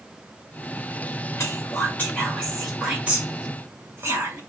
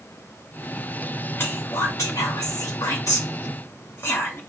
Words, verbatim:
Want to know a secret? They're an